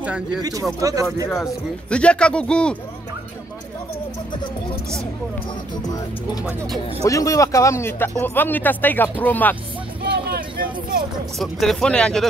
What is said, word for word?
tangiye tubakupa birazwi zijye kagugu uyu nguyu bakaba bamwita bamwita Tiger Pro Max. So telefone yanjye